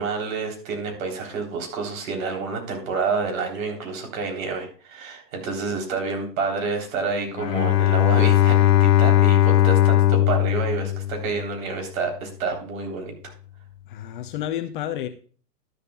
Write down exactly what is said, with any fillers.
animales, tiene paisajes boscosos y en alguna temporada del año incluso cae nieve. Entonces está bien padre estar ahí como en el agua bien calientita y volteas tantito para arriba y ves que está cayendo nieve. Está, está muy bonito. Ah, suena bien padre.